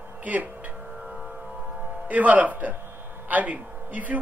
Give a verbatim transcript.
kept ever after. I mean, if you